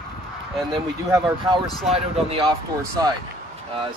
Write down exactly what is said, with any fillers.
And then we do have our power slide out on the off door side. Uh,